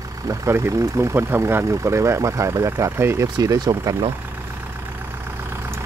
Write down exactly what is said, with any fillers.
นะก็เลยเห็นลุงพลทำงานอยู่ก็เลยแวะมาถ่ายบรรยากาศให้ เอฟ ซี ได้ชมกันเนาะ